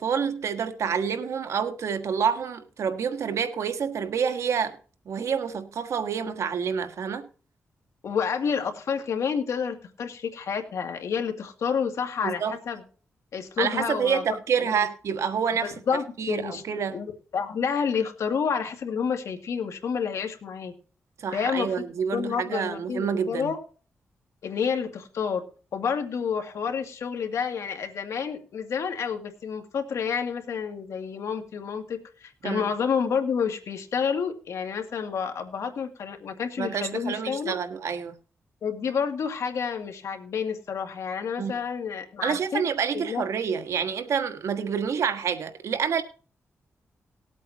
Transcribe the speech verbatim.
اطفال تقدر تعلمهم او تطلعهم تربيهم تربية كويسة، تربية هي وهي مثقفة وهي متعلمة، فاهمة؟ وقبل الأطفال كمان تقدر تختار شريك حياتها، هي اللي تختاره صح على بالظبط، حسب على أسلوبها حسب هي ورغباتها. تفكيرها يبقى هو نفس بالظبط، التفكير او مش كده. مش أهلها اللي يختاروه على حسب اللي هم شايفينه، مش هم اللي هيعيشوا معاه. صح، فهي ايوه، المفروض دي تكون برضو ناضجة حاجة مهمة جدا. كفاية إن هي اللي تختار. وبرضو حوار الشغل ده يعني زمان، مش زمان قوي بس من فترة، يعني مثلا زي مامتي ومامتك كان امم معظمهم برضو مش بيشتغلوا، يعني مثلا أبهاتهم ما كانش ما كانش بيخلوهم بيخلوهم يشتغلوا. يشتغلوا، ايوه. دي برضو حاجة مش عاجباني الصراحة، يعني أنا مم. مثلا مع انا شايفة ان الست يبقى ليك لا. الحرية، يعني انت ما تجبرنيش على حاجة، لا انا